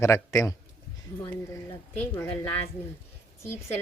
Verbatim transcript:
रखते हूँ मन लगते मगर लाज नहीं चीप से